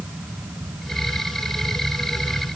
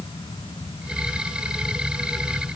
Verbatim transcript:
(no speech)